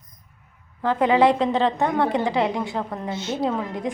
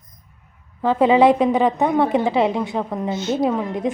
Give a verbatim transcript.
మా పిల్లలు అయిపోయిన తర్వాత మా కింద టైలరింగ్ షాప్ ఉందండి. మేము ఉండేది